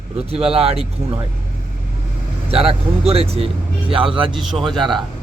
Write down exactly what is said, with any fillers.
রথীবালা আড়ি খুন হয়, যারা খুন করেছে সেই আলরাজি সহ যারা